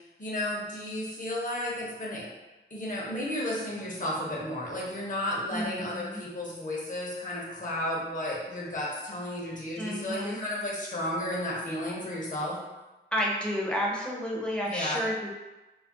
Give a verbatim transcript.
You know, do you feel like it's been a you know, maybe you're listening to yourself a bit more, like, you're not letting other Mhm. people's voices kind of cloud what your gut's telling you to do. Do you feel like you're Mhm. kind of, like, stronger in that feeling for yourself? I do, absolutely, I Yeah. sure do.